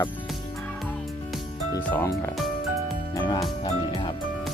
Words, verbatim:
ครับที่สองครับง่ายมากด้านนี้ครับ